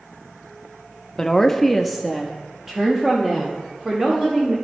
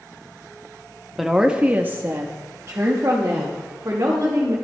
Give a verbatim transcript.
But Orpheus said, "Turn from them, for no living